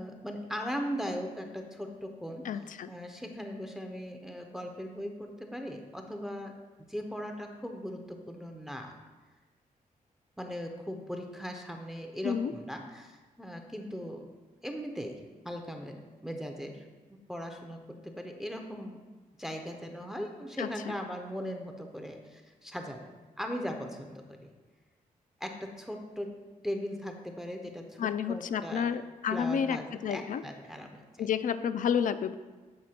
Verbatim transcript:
মানে আরামদায়ক একটা ছোট্ট কোণ। আচ্ছা। আ সেখানে বসে আমি অ্যা গল্পের বই পড়তে পারি অথবা যে পড়াটা খুব গুরুত্বপূর্ণ না মানে খুব পরীক্ষার সামনে হুম। এরকম না। আ কিন্তু এমনিতেই হালকা মে মেজাজের পড়াশোনা করতে পারি এরকম জায়গা যেন হয় সেখানটা আচ্ছা। আমার মনের মতো করে সাজানো। আমি যা পছন্দ করি। একটা ছোট্ট টেবিল থাকতে পারে যেটা মানে ছোট্ট হচ্ছে একটা আপনার ফ্লাওয়ার আরামের ভাস একটা জায়গা, একবারে আরামের জায়গা। যেখানে আপনার ভালো লাগবে